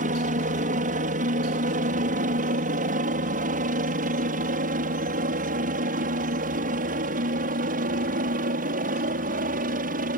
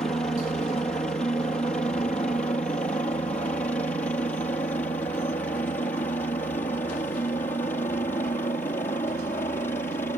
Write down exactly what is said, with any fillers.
(no speech)